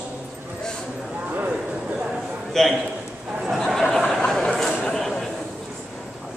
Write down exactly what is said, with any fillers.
Thank you.